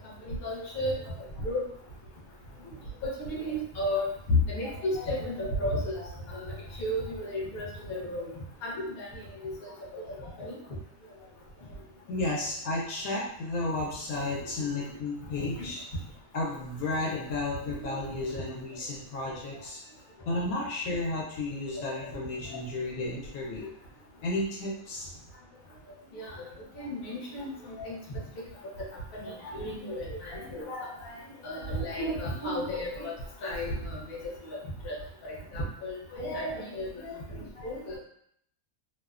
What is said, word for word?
company culture, uh, growth opportunities, or the next step in the process. Uh, it shows you the interest in the role. Have you done any research about the company? Yes, I checked the websites and LinkedIn page. I've read about their values and recent projects, but I'm not sure how to use that information during the interview. Any tips? Yeah, you can mention something specific about the company during your answers, uh, like uh, how their work style uh, measures your interest. For example, I admire the company's focus